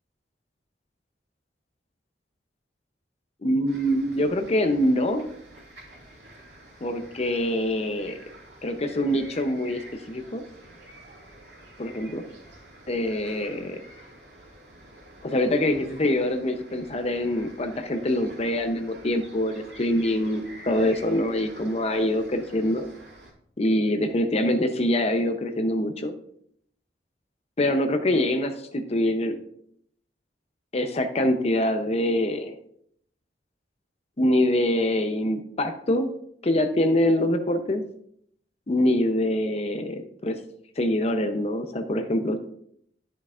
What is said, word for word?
Mm, Yo creo que no, porque creo que es un nicho muy específico, por ejemplo. Eh, o sea, ahorita que dijiste seguidores me hizo pensar en cuánta gente los ve al mismo tiempo, el streaming, todo eso, ¿no? Y cómo ha ido creciendo. Y definitivamente sí ya ha ido creciendo mucho, pero no creo que lleguen a sustituir esa cantidad de, ni de impacto que ya tienen los deportes, ni de, pues, seguidores, ¿no? O sea, por ejemplo,